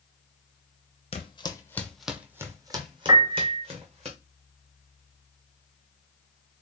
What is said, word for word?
(no speech)